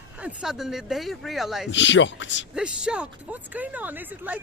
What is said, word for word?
And suddenly they realized... Shocked. They're shocked. What's going on? Is it like